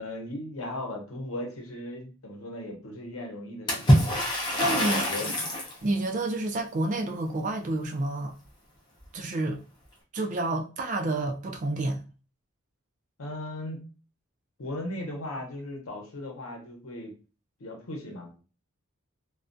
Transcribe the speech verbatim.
嗯，你你还好吧？读博其实怎么说呢，也不是一件容易的事情。那你我你觉得就是在国内读和国外读有什么就是就比较大的不同点？嗯，国内的话就是导师的话就会比较 push 嘛，